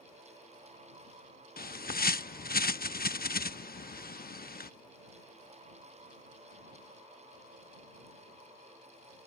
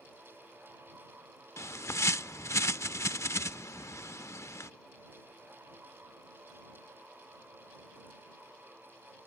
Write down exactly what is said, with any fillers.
(no speech)